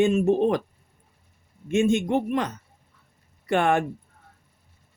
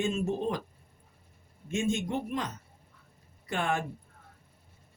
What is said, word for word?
ginbuot, ginhigugma, kag